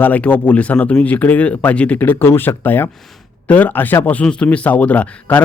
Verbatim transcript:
झाला किंवा पोलिसांना तुम्ही जिकडे पाहिजे तिकडे करू शकता या. तर अशापासून तुम्ही सावध राहा. कारण